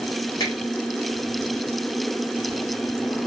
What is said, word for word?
(no speech)